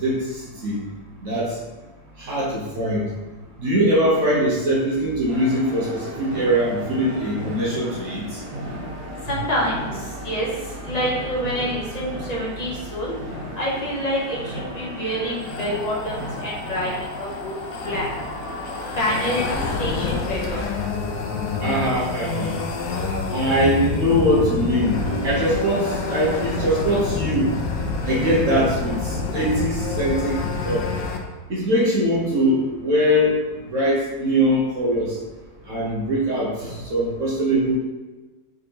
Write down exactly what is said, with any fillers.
authenticity that's hard to find. Do you ever find yourself listening to music for a specific era and feeling a connection to it? Sometimes, yes, like when I listen to seventies soul, I feel like it should be wearing bell bottoms and driving a boat black panel station wagon. Ah, I know what you mean. I transport, I, it transports you. I get that with eighties, seventies pop. It makes you want to wear bright neon colors and break out some questionable